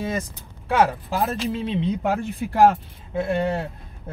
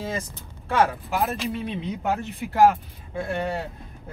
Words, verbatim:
Cara, para de mimimi, para de ficar... É, é,